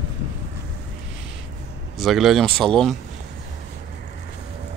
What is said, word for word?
Заглянем в салон.